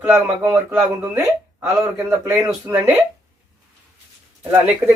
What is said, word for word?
లాగా మగ్గం వర్క్ లాగా ఉంటుంది. ఆల్ ఓవర్ కింద ప్లెయిన్ వస్తుందండి. ఇలా నెక్